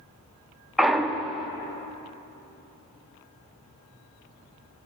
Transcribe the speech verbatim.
(no speech)